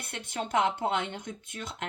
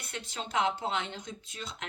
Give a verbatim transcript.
déception par rapport à une rupture